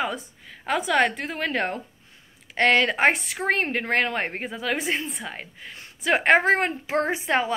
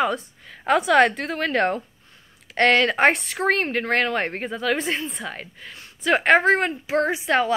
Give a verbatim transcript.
house, outside, through the window, and I screamed and ran away because I thought it was inside. So everyone burst out laughing.